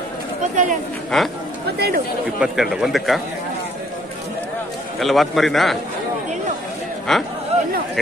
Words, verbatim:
ಇಪ್ಪತ್ತೆರಡು ಒಂದಕ್ಕ ಎಲ್ಲ ವಾತ್ ಮರಿನಾ?